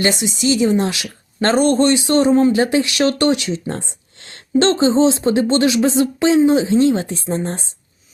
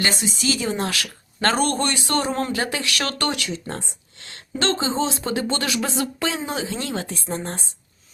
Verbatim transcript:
для сусідів наших, наругою і соромом для тих, що оточують нас. Доки, Господи, будеш беззупинно гніватись на нас?